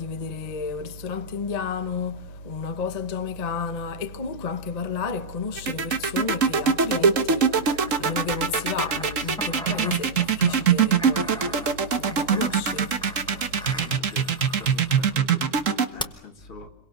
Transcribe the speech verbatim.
di vedere un ristorante indiano, una cosa giamaicana e comunque anche parlare e conoscere persone che altrimenti, a meno che non si va in quel paese, è difficile conoscere. Nel senso,